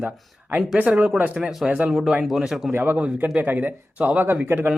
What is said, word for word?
And ಪೇಸರ್ಗಳು ಕೂಡ ಅಷ್ಟೇ. So Hazlewood and Bhuvneshwar Kumar ಯಾವಾಗ ವಿಕೆಟ್ ಬೇಕಾಗಿದೆ ಸೊ ಅವಾಗ ವಿಕೆಟ್ಗಳನ್ನ